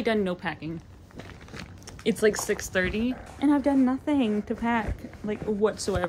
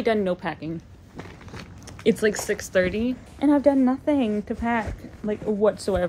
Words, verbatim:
done no packing. It's like six thirty and I've done nothing to pack like whatsoever.